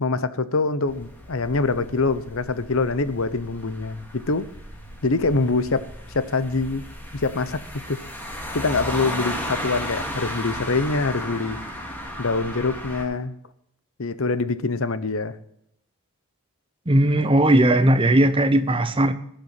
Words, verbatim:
mau masak soto untuk ayamnya berapa kilo, misalkan satu kilo, nanti dibuatin bumbunya gitu. Jadi kayak bumbu siap siap saji, siap masak gitu. Kita nggak perlu beli satuan kayak harus beli serainya, harus beli daun jeruknya. Itu udah dibikinin sama dia. Hmm, oh iya enak ya, iya kayak di pasar.